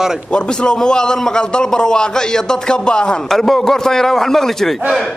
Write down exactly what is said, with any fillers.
war bislow ma waadan maqal dal barwaaqa iyo dad ka baahan arbow goortan yaraa waxaan maqli jiray